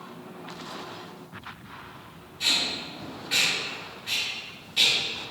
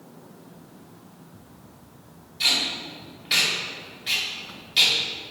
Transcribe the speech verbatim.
(no speech)